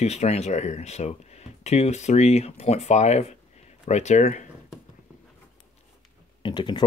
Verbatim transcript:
two strands right here. So two, three point five right there into control.